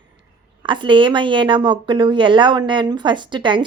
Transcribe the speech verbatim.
అసలు ఏమయ్యాయినా మొక్కలు ఎలా ఉన్నాయని ఫస్ట్ టెన్షన్